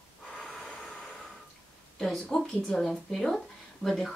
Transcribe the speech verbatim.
То есть губки делаем вперед, выдыхаем.